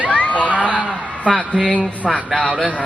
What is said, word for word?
ฝากเพลงฝากดาวด้วยครับ